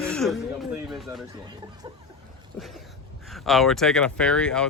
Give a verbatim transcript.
Uh, we're taking a ferry out